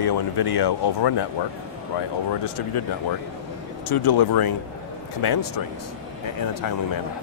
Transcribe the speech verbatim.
and video over a network, right, over a distributed network, to delivering command strings in a timely manner.